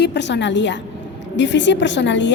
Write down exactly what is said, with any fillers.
Personalia. Divisi personalia